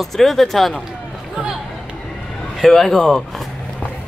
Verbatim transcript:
through the tunnel. Here I go.